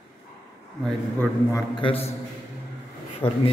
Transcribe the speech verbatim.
whiteboard markers, furniture.